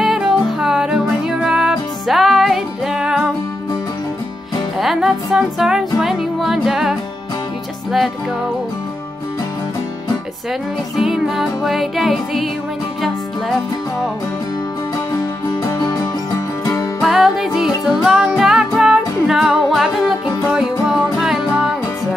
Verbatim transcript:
little harder when you're upside down. And that sometimes when you wonder, you just let go. It certainly seemed that way, Daisy, when you just left home. Well, Daisy, it's a long dark road. No, I've been looking for you all night long.